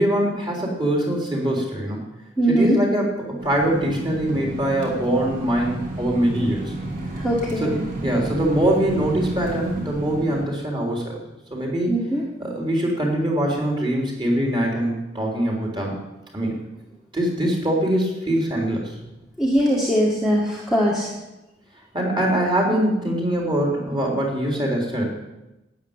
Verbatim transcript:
Everyone has a personal symbols too, you know. So it is Mm-hmm. like a p- private dictionary made by a own mind over many years. So Okay. yeah, so the more we notice pattern, the more we understand ourselves. So maybe Mm-hmm. uh, we should continue watching our dreams every night and talking about them. I mean, this this topic is feels endless. Yes, yes, of course. And and I have been thinking about what, what you said yesterday.